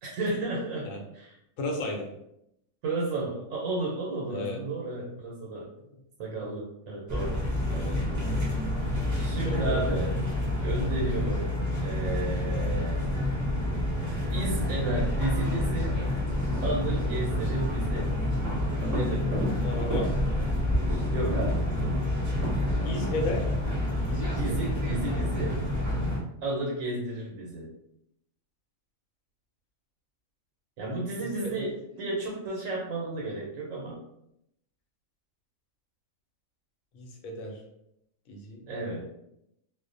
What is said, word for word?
Ha, pırasaydı. Pırasa mı? A- olur. O da olur aslında. Evet. Doğru. Evet. Pırasa da sakallı. Evet. Doğru. Şimdi abi gönderiyorum. Ee, İzlenen dizimizin adı gezdirir bizi. Nedir? Tamam. Yok abi. İzmeder. Dizi, dizi, dizi. Alır gezdirir bizi. Yani bu dizi dizi diye çok da şey yapmamız da gerek yok ama İzveder dizi. evet.